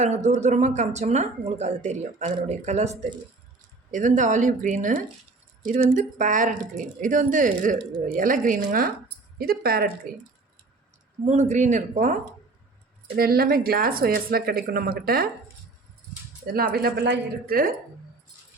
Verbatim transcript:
பாருங்கள், தூர தூரமாக காமிச்சோம்னா உங்களுக்கு அது தெரியும், அதனுடைய கலர்ஸ் தெரியும். இது வந்து ஆலிவ் க்ரீனு, இது வந்து பேரட் க்ரீன், இது வந்து இது இலை க்ரீனுங்க, இது பேரட் க்ரீன். மூணு க்ரீன் இருக்கும். இது எல்லாமே கிளாஸ் ஒயர்ஸில் கிடைக்கும் நம்மக்கிட்ட. இதெல்லாம் அவைலபிளாக இருக்குது.